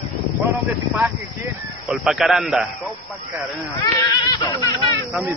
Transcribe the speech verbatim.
Qual é o nome desse parque aqui? Copacabana. Copacabana.